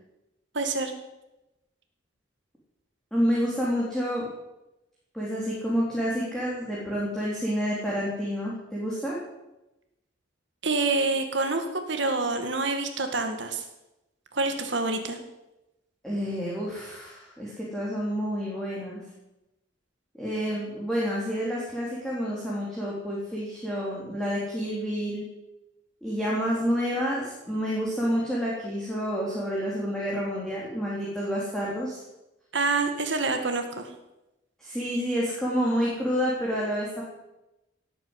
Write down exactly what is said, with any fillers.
Puede ser. Me gusta mucho, pues así como clásicas, de pronto el cine de Tarantino. ¿Te gusta? Eh, conozco, pero no he visto tantas. ¿Cuál es tu favorita? Eh, uf, es que todas son muy buenas. Eh, bueno, así de las clásicas me gusta mucho Pulp Fiction, la de Kill Bill, y ya más nuevas, me gusta mucho la que hizo sobre la Segunda Guerra Mundial, Malditos Bastardos. Ah, esa la conozco. Sí, sí, es como muy cruda, pero a la vez